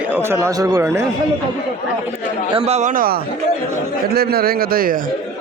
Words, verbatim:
ఒకసారి లాస్ట్ వరకు చూడండి. ఏం బా బాగున్నావా? ఎట్లా చెప్పినారు? ఏం కదా